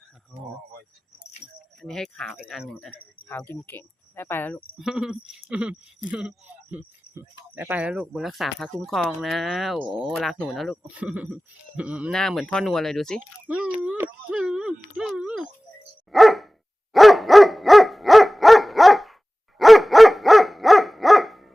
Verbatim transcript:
อันนี้ให้ขาวอีกอันหนึ่งอ่ะขาวกินเก่งแม่ไปแล้วลูกแม่ไปแล้วลูกบุญรักษาพระคุ้มครองนะโอ้รักหนูนะลูกหน้าเหมือนพ่อนวลเลยดูสิ